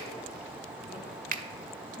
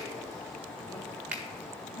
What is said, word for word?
(no speech)